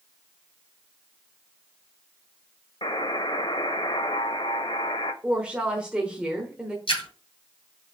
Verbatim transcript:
Or shall I stay here in the